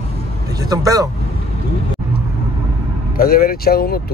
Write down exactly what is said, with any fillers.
¿Te echaste un pedo? Tú. Has de haber echado uno tú.